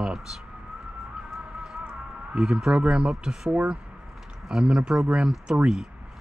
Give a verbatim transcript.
knobs. You can program up to four. I'm going to program three.